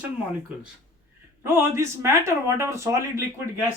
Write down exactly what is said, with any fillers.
molecules. Now this matter, whatever solid, liquid, gas